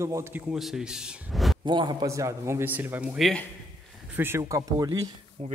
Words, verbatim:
Eu volto aqui com vocês. Vamos lá, rapaziada. Vamos ver se ele vai morrer. Fechei o capô ali.